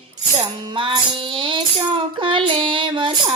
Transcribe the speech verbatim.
બ્રહ્માણીએ ચોખ લેવધા